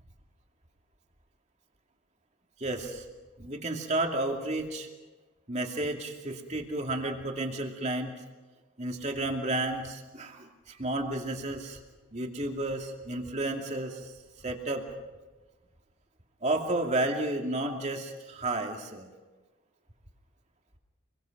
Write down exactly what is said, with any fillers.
Yes, we can start outreach, message fifty to one hundred potential clients, Instagram brands, small businesses, YouTubers, influencers, setup, offer value, not just hi, sir.